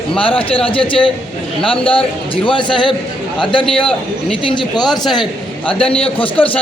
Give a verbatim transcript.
महाराष्ट्र राज्याचे नामदार झिरवाळ साहेब, आदरणीय नितीनजी पवार साहेब, आदरणीय खोसकर साहेब